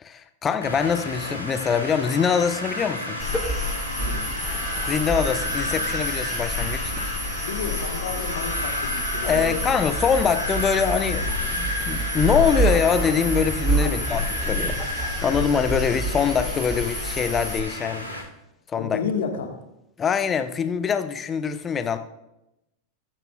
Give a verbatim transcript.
Kanka ben nasıl bir- mesela biliyor musun? Zindan Adası'nı biliyor musun? Zindan Adası, Inception'ı biliyorsun başlangıç. Biliyorum ama bazen hani fark edip Ee, kanka son dakika böyle hani ne oluyor ya dediğim böyle filmleri beni daha çok sarıyor. Anladım hani böyle bir son dakika böyle bir şeyler değişen son dakika. orayı yakan. Aynen film biraz düşündürsün beni.